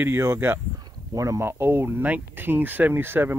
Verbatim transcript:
Video, I got one of my old nineteen seventy-seven